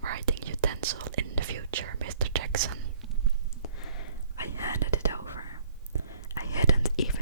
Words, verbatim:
writing utensil in the future, Mister Jackson. I handed it over. I hadn't even